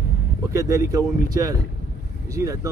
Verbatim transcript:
وكذلك هو مثال جينا